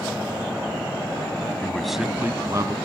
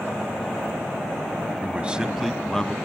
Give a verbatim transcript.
You would simply level